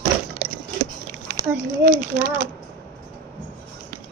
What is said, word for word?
I didn't drop.